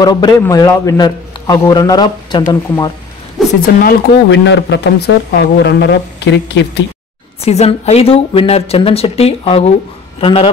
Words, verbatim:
ಅವರೊಬ್ಬರೇ ಮಹಿಳಾ ವಿನ್ನರ್ ಹಾಗೂ runner up Chandan Kumar. Season ನಾಲ್ಕು ವಿನ್ನರ್ ಪ್ರಥಮ್ ಸರ್ ಹಾಗೂ ರನ್ನರ್ ಅಪ್ ಕಿರಿಕೀರ್ತಿ. ಸೀಸನ್ ಐದು ವಿನ್ನರ್ ಚಂದನ್ ಶೆಟ್ಟಿ ಹಾಗೂ ರನ್ನರ್ ಅಪ್